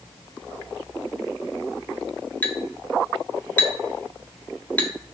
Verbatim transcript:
(no speech)